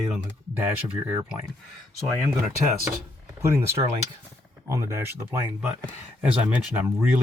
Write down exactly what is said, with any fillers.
on the dash of your airplane. So I am going to test putting the Starlink on the dash of the plane, but as I mentioned, I'm really